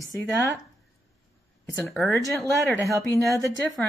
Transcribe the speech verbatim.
See that? It's an urgent letter to help you know the difference.